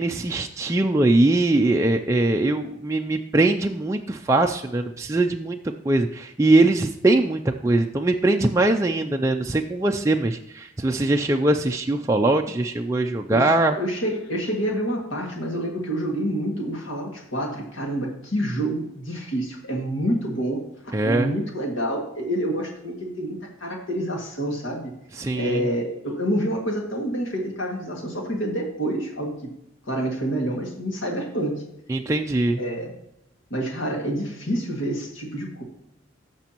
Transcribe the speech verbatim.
nesse estilo aí, é, é, eu me, me prende muito fácil, né? Não precisa de muita coisa. E eles têm muita coisa, então me prende mais ainda, né? Não sei com você, mas se você já chegou a assistir o Fallout, já chegou a jogar... Eu cheguei, eu cheguei a ver uma parte, mas eu lembro que eu joguei muito o Fallout quatro, e caramba, que jogo difícil. É muito bom, é, é muito legal. Ele, eu gosto também que ele tem muita caracterização, sabe? Sim. É, eu, eu não vi uma coisa tão bem feita de caracterização, só fui ver depois, algo que claramente foi melhor, mas em Cyberpunk. Entendi. É, mas, cara, é difícil ver esse tipo de coisa.